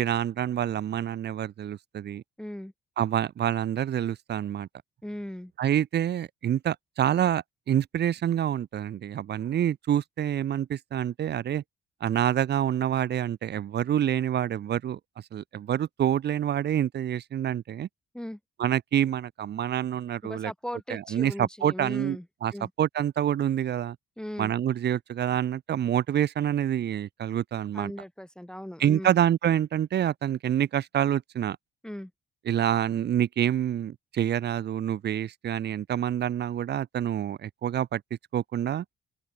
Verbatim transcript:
రాను రాను వాళ్ళ అమ్మ, నాన్న ఎవరు తెలుస్తది. హ్మ్. ఆ! వా వాళ్ళందరూ తెలుస్తదనమాట. హ్మ్. అయితే ఇంత చాలా ఇన్‌స్పిరేషన్‌గా ఉంటదండి. అవన్నీ చూస్తే ఏమనిపిస్తదంటే, అరే! అనాథగా ఉన్నవాడే అంటే ఎవ్వరూ లేనివాడు, ఎవ్వరు అసలు ఎవ్వరు తోడు లేని వాడే ఇంత చేసిండంటే, హ్మ్. మనకి మనకు అమ్మ, నాన్న ఉన్నారు. ఒక సపోర్ట్ లేకపోతే ఇచ్చి అన్ని ఉంచి. సపోర్ట్ అన్ హ్మ్. ఆ హ్మ్. సపోర్ట్ అంతా గూడా ఉంది గదా! హ్మ్. మనం గూడా జేయొచ్చు గదా! అన్నట్టు ఆ మోటివేషన్ అనేది కలుగుతదనమాట. వంద శాతం అవును. ఇంకా హ్మ్. దాంట్లో ఏంటంటే అతనికి ఎన్ని కష్టాలొచ్చినా, హ్మ్. ఇలా నీకేం చెయ్యరాదు, నువ్వు వేస్ట్ అని ఎంతమందన్నా గూడా అతను ఎక్కువగా పట్టించుకోకుండా